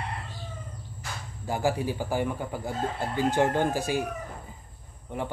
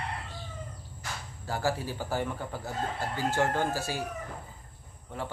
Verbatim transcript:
dagat, hindi pa tayo makapag-adventure doon kasi wala pa